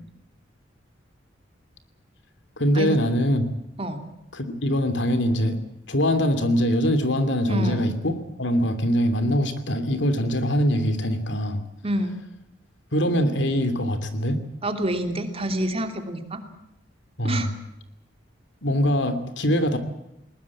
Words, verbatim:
근데 아니, 나는 어, 그 이거는 당연히 이제 좋아한다는 전제, 여전히 좋아한다는 전제가 응, 있고 사람과 굉장히 만나고 싶다 이걸 전제로 하는 얘기일 테니까 응. 그러면 A일 것 같은데 나도 A인데? 다시 생각해보니까. 어, 뭔가 기회가 다